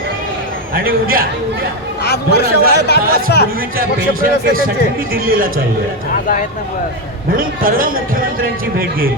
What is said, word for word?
आणि उद्या पूर्वीच्या पेन्शन केससाठी दिल्लीला चाललोय म्हणून परवा मुख्यमंत्र्यांची भेट घेईल.